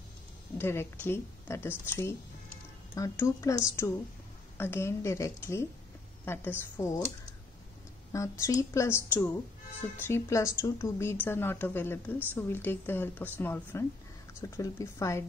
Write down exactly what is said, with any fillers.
directly, that is three. Now two plus two again directly, that is four. Now three plus two, so three plus two, two beads are not available, so we'll take the help of small friend, so it will be five